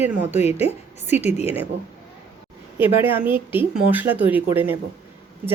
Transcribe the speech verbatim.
এর মতো এতে সিটি দিয়ে নেব। এবারে আমি একটি মশলা তৈরি করে নেব।